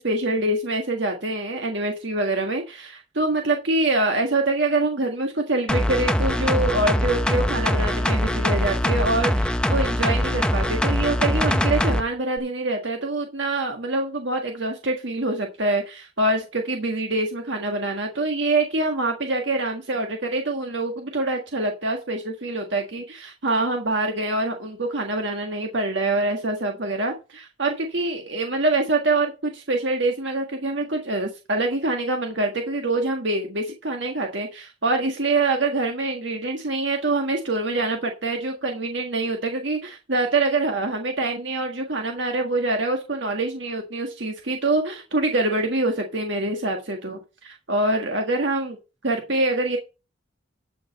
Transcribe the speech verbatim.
Special days में ऐसे जाते हैं एनिवर्सरी वगैरह में, तो मतलब कि अ, ऐसा होता है कि अगर हम घर में उसको सेलिब्रेट करें तो जो औरतें होती हैं वो खाना बनाने में बिज़ी रह जाती है और वो एन्जॉय नहीं कर पाती। तो ये होता है कि उनके लिए थकान भरा दिन ही रहता है, तो वो उतना मतलब उनको बहुत एग्ज़ॉस्टेड फ़ील हो सकता है और क्योंकि बिज़ी डेज़ में खाना बनाना, तो ये है कि हम वहाँ पे जाके आराम से ऑर्डर करें तो उन लोगों को भी थोड़ा अच्छा लगता है और स्पेशल फ़ील होता है कि हाँ, हम बाहर गए और उनको खाना बनाना नहीं पड़ रहा है और ऐसा सब वगैरह। और क्योंकि ए, मतलब ऐसा होता है और कुछ स्पेशल डेज़ में अगर क्योंकि हमें कुछ अ, अलग ही खाने का मन करता है क्योंकि रोज़ हम बे बेसिक खाना ही खाते हैं और इसलिए अगर घर में इंग्रीडिएंट्स नहीं है तो हमें स्टोर में जाना पड़ता है जो कन्वीनिएंट नहीं होता क्योंकि ज़्यादातर अगर ह हमें टाइम नहीं है और जो खाना बना रहा है वो जा रहा है उसको नॉलेज नहीं है उतनी उस चीज़ की तो थोड़ी गड़बड़ भी हो सकती है मेरे हिसाब से तो। और अगर हम घर पे अगर ये